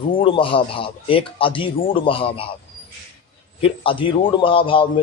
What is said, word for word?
रूढ़ महाभाव, एक अधिरूढ़ महाभाव। फिर अधिरूढ़ महाभाव में